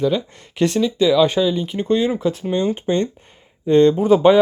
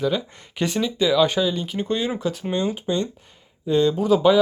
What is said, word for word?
Kesinlikle aşağıya linkini koyuyorum. Katılmayı unutmayın. Ee, burada bayağı